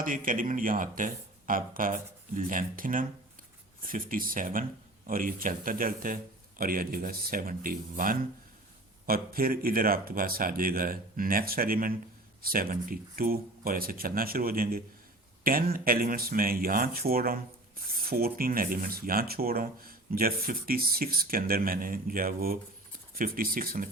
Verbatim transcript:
Academy में यहाँ आता है आपका लेंथिनम फिफ्टी सेवन और ये चलता चलता है और ये आ जाएगा सेवेंटी वन और फिर इधर आपके पास आ जाएगा नेक्स्ट एलिमेंट सेवेंटी टू और ऐसे चलना शुरू हो जाएंगे। टेन एलिमेंट्स मैं यहाँ छोड़ रहा हूँ, फोर्टीन एलिमेंट्स यहाँ छोड़ रहा हूँ। जब फिफ्टी सिक्स के अंदर मैंने जब वो फिफ्टी सिक्स के अंदर